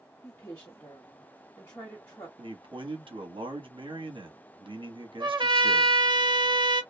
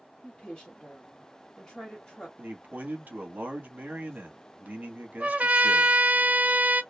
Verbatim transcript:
Be patient, darling, and try to trust. And he pointed to a large marionette leaning against a chair.